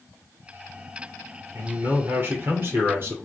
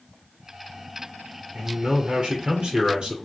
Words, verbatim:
And you know how she comes here, I suppose.